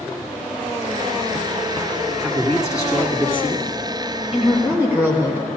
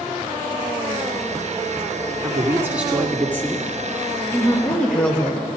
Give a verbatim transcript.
Have the Reeds destroyed the good city? In her early girlhood,